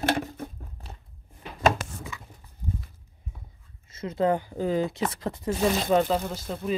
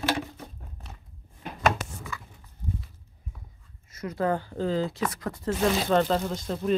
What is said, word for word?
Şurada e, kesik patateslerimiz vardı arkadaşlar. Buraya